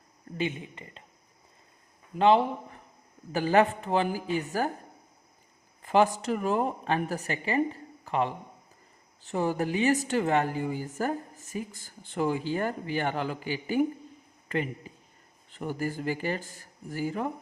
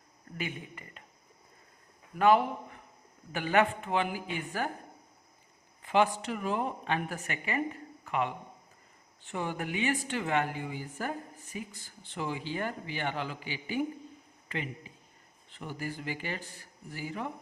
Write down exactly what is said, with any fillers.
deleted. Now the left one is the first row and the second column. So the least value is a six. So here we are allocating twenty. So this becomes zero.